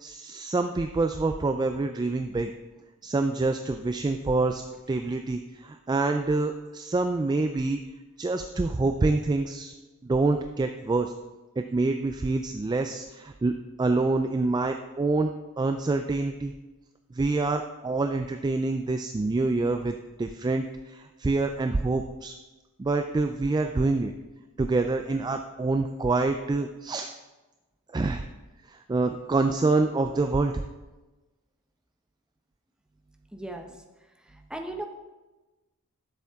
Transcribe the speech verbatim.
Some peoples were probably dreaming big, some just wishing for stability, and uh, some maybe just hoping things don't get worse. It made me feel less l- alone in my own uncertainty. We are all entertaining this new year with different fear and hopes, but uh, we are doing it together in our own quiet uh, uh, concern of the world. Yes. And you know,